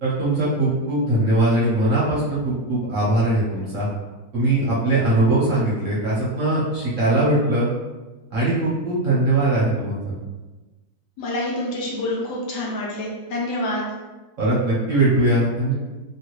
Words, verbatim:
तर तुमचा खूप-खूप धन्यवाद आणि मनापासून खूप-खूप आभार आहे तुमचा. तुम्ही आपले अनुभव सांगितले, त्याच्यातनं शिकायला भेटलं आणि खूप-खूप धन्यवाद आहे तुमचा. मलाही तुमच्याशी बोलून खूप छान वाटले. धन्यवाद. परत नक्की भेटूया. धन्य